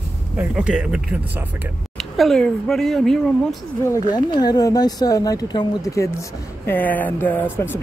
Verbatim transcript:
Okay, I'm going to turn this off again. Hello everybody, I'm here on Watsonville again. I had a nice uh, night at home with the kids and uh, spent some